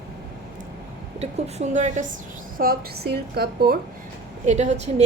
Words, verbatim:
এটা খুব সুন্দর একটা সফট সিল্ক কাপড়। এটা হচ্ছে